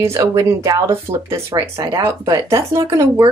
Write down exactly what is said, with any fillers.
Use a wooden dowel to flip this right side out, but that's not going to work